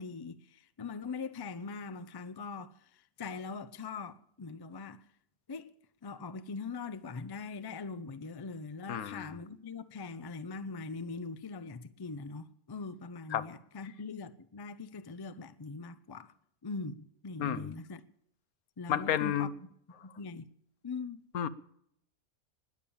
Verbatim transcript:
ดีแล้วมันก็ไม่ได้แพงมากบางครั้งก็ใจแล้วแบบชอบเหมือนกับว่าเฮ้ยเราออกไปกินข้างนอกดีกว่าได้ได้อารมณ์กว่าเยอะเลยแล้วอ่ราคามันก็าไม่ได้ว่าแพงอะไรมากมายในเมนูที่เราอยากจะกินนะเนาะเออประมาณเนี้ยครับถ้าให้เลือกได้พี่ก็จะเลือกแบบนี้มากกว่าอืมนี่อืมนี่ลักษณะแล้วมันเป็นคุณท็อปไงอืมอืม